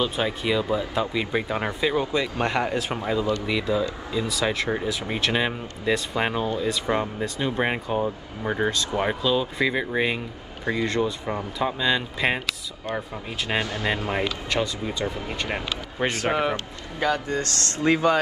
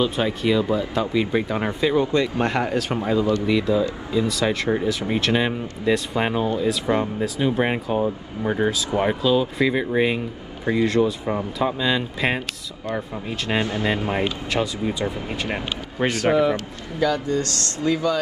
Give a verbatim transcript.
to IKEA, but thought we'd break down our fit real quick. My hat is from I Love Ugly. The inside shirt is from H and M. This flannel is from this new brand called Murder Squad Clo. Favorite ring, per usual, is from Topman. Pants are from H and M, and then my Chelsea boots are from H and M. Where's your so, jacket from? Got this Levi